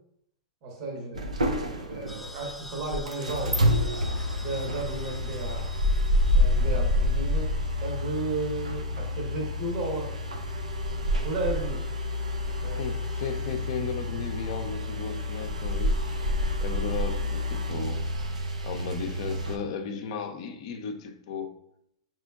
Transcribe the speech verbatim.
Ou seja, acho que o salário mais alto da W S B A, da N B A feminina, é de acho que é duzentos mil dólares por ano. Sim, sim, sim, sim, ainda não vi algo desses outros, né? Então isso é verdade, tipo, há uma diferença abismal e, e do tipo.